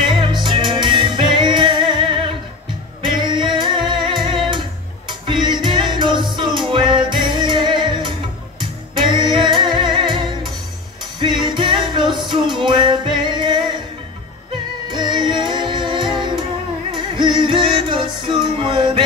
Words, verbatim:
Somewhere